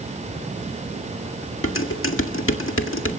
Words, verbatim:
(no speech)